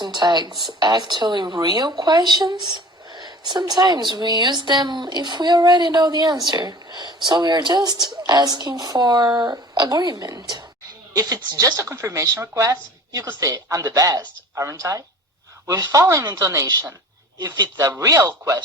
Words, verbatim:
tags actually real questions? Sometimes we use them if we already know the answer, so we are just asking for agreement. If it's just a confirmation request, you could say, I'm the best, aren't I? With following intonation. If it's a real question,